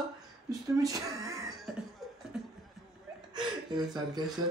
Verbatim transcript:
Üstümü çık. Evet arkadaşlar.